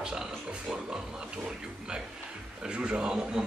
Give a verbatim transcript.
a forgalmát oldjuk meg. Zsuzsa,